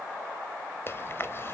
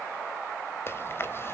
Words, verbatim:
(no speech)